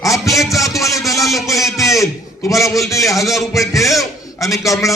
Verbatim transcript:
आपल्याच जातवाले दलाल लोक येतील, तुम्हाला बोलतील हजार रुपये ठेव आणि कमळा